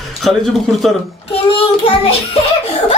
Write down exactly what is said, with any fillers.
Kaleci bu, kurtarın. Senin kaleci.